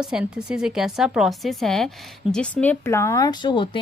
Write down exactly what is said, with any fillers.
photosynthesis एक ऐसा process है जिसमें प्लांट्स जो होते